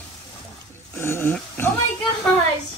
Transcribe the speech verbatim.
Oh my gosh!